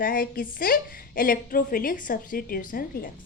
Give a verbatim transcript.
है किससे, electrophilic substitution reaction.